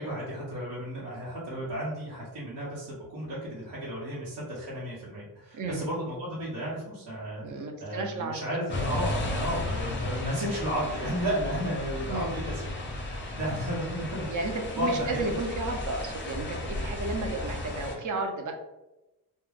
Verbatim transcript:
أيوه عادي حتى لو يبقى من حتى لو يبقى عندي حاجتين منها بس باكون متأكد إن الحاجة الأولانية مش سادة الخانة مِيّة في المِيّة بس إمم. برضه الموضوع ده بيضيّع لي فلوس، أنا ما آآ تستناش مش العرض. عارف آه، آه ما اسيبش العرض لأ أنا العرض إمم. لازم يعني أنت بتقول مش لازم يكون في عرض أقصد، يعني أنت بتجيب الحاجة لمّا تبقى محتاجها وفي عرض بقى.